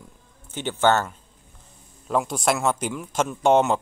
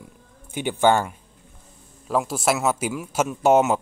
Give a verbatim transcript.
phi điệp vàng, long tu xanh hoa tím thân to mập